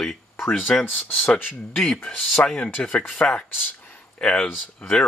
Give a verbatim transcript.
presents such deep scientific facts as their